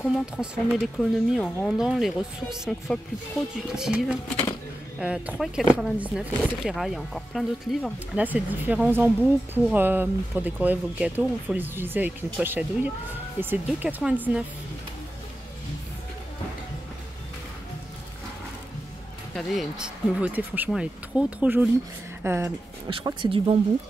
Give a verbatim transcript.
comment transformer l'économie en rendant les ressources cinq fois plus productives. Euh, trois euros quatre-vingt-dix-neuf, et cetera. Il y a encore plein d'autres livres. Là, c'est différents embouts pour, euh, pour décorer vos gâteaux. Il faut les utiliser avec une poche à douille. Et c'est deux euros quatre-vingt-dix-neuf. Regardez, il y a une petite nouveauté. Franchement, elle est trop trop jolie. Euh, je crois que c'est du bambou.